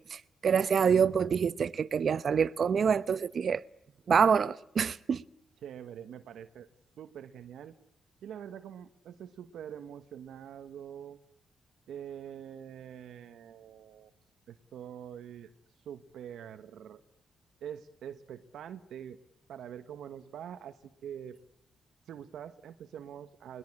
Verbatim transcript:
gracias a Dios, pues dijiste que querías salir conmigo, entonces dije, vámonos. Chévere, me parece súper genial. Y la verdad, como estoy súper emocionado, eh, estoy súper es, expectante para ver cómo nos va. Así que, si gustas, empecemos a